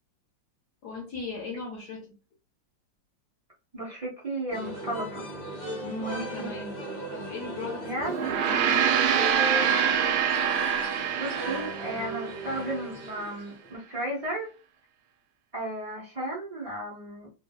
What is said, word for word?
هو انتي ايه نوع بشرتك؟ بشرتي مختلطة. وانا كمان. طب ايه البرودكت يعني بصي، آه، أنا بستخدم مويسترايزر عشان آم،